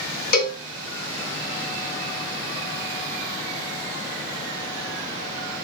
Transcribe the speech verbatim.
(no speech)